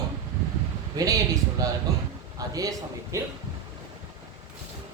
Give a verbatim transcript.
இருக்கும், வினையடி சொல்லா இருக்கும். அதே சமயத்தில்